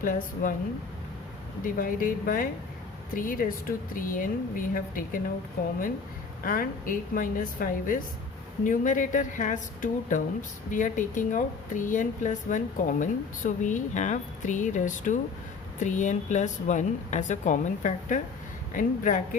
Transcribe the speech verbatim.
plus one divided by three raised to three n, we have taken out common, and eight minus five is, numerator has two terms, we are taking out three n plus one common, so we have three raised to three n plus one as a common factor, and bracket